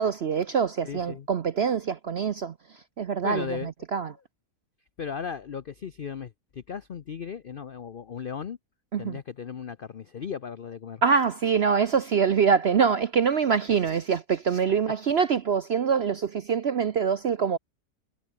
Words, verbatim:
y de hecho se Sí, hacían sí. competencias con eso. Es verdad, Bueno, los de, domesticaban. pero ahora lo que sí, si domesticás un tigre, eh, no, o o un león, Ujú. tendrías que tener una carnicería para darle de comer. Ah, sí, no, eso sí, olvídate. No, es que no me imagino ese aspecto. Me lo imagino tipo siendo lo suficientemente dócil como